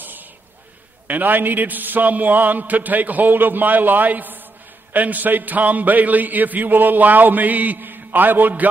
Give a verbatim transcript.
And I needed someone to take hold of my life and say, Tom Bailey, if you will allow me, I will